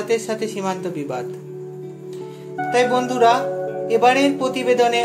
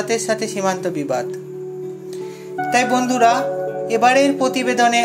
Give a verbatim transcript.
ভারতের সাথে সীমান্ত বিবাদ। তাই বন্ধুরা, এবারের প্রতিবেদনে